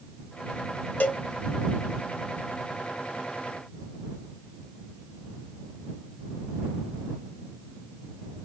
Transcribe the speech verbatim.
(no speech)